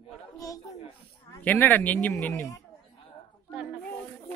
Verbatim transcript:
എന്നടാ ഞെഞ്ഞും ഞെഞ്ഞും?